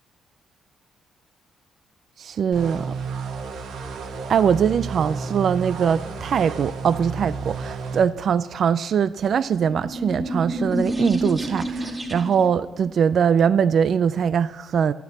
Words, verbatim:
是，哎，我最近尝试了那个泰国，哦，不是泰国，呃，尝尝试前段时间吧，去年尝试了那个印度菜，然后就觉得原本觉得印度菜应该很